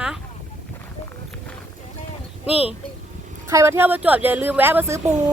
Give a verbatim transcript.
นี่ใครมาเที่ยวประจวบอย่าลืมแวะมาซื้อปู